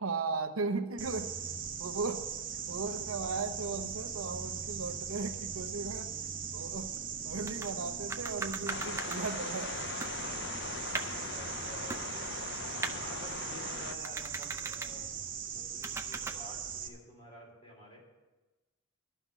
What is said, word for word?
हाँ तो ठीक है। वो वो जब आए थे उनसे तो हम उनकी लौटने की खुशी में वो होली मनाते थे और उनकी उनकी पूजा करते थे। मतलब ये तो है यार, मतलब अ, जब ये ये त्योहार, मतलब ये तुम्हारा थे हमारे,